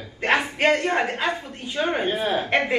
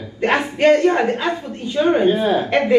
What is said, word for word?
They ask, yeah, yeah, they ask for the insurance. Yeah. And they